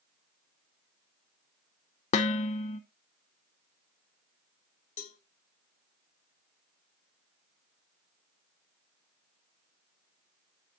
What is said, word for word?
(no speech)